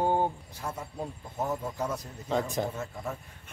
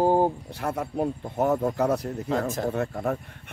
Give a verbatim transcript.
সাত আট মন হওয়া দরকার আছে, দেখি কাটা